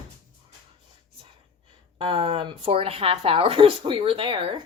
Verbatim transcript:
Um, four and a half hours we were there.